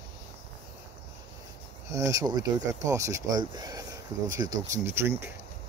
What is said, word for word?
Uh, so what we do, go past this bloke, because obviously the dog's in the drink,